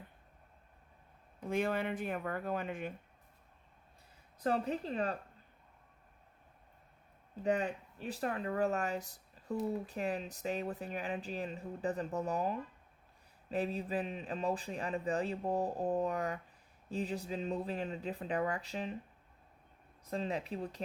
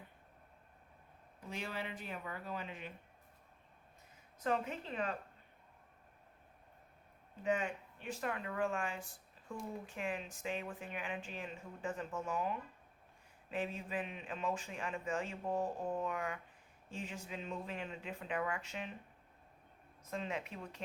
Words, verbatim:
Leo energy and Virgo energy. So I'm picking up that you're starting to realize who can stay within your energy and who doesn't belong. Maybe you've been emotionally unavailable, or you've just been moving in a different direction. Something that people can't